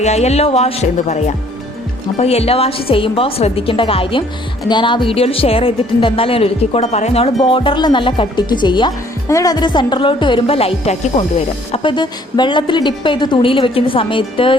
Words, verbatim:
Yellow wash എന്ന് പറയാം. അപ്പോൾ യെല്ലോ വാഷ് ചെയ്യുമ്പോൾ ശ്രദ്ധിക്കേണ്ട കാര്യം ഞാൻ ആ വീഡിയോയിൽ ഷെയർ ചെയ്തിട്ടുണ്ട്, എന്നാലും ഞാൻ ഒരിക്കൽ കൂടെ പറയാം. നമ്മൾ ബോർഡറിൽ നല്ല കട്ടിക്ക് ചെയ്യുക, എന്നിട്ട് അതിന് സെൻറ്ററിലോട്ട് വരുമ്പോൾ ലൈറ്റാക്കി കൊണ്ടുവരും. അപ്പോൾ ഇത് വെള്ളത്തിൽ ഡിപ്പ് ചെയ്ത് തുണിയിൽ വെക്കുന്ന സമയത്ത്